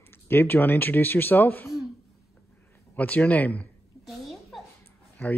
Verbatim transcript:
Gabe, do you want to introduce yourself? Mm. What's your name? Gabe.